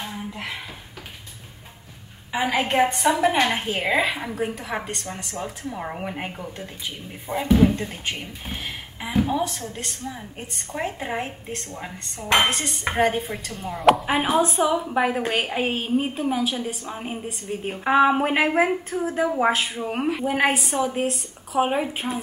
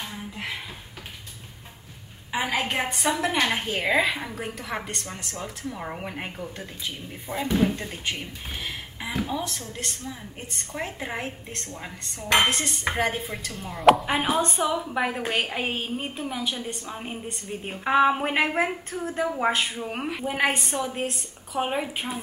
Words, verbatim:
And, and I got some banana here. I'm going to have this one as well tomorrow when I go to the gym, before I'm going to the gym. And also this one, it's quite ripe, this one. So this is ready for tomorrow. And also, by the way, I need to mention this one in this video. Um, when I went to the washroom, when I saw this colored trans